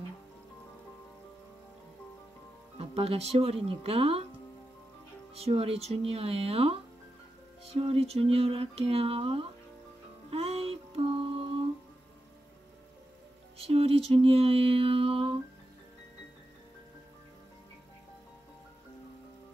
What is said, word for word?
아빠가 시월이니까 시월이 주니어예요. 시월이 주니어로 할게요. 아이뻐. 시월이 주니어예요.